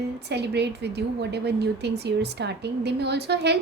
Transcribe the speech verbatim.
celebrate with you whatever new things you're starting. They may also help